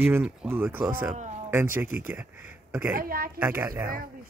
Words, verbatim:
Even a little close up. And shaky cat. Okay, oh, yeah, I, I got it now.